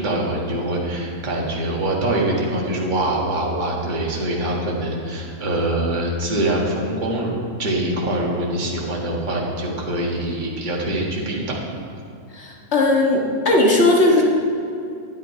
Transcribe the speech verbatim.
到的话，你就会感觉哇，到一个地方就是哇哇哇，对，所以它可能呃自然风光这一块，如果你喜欢的话，你就可以比较推荐去冰岛。嗯，按你说就是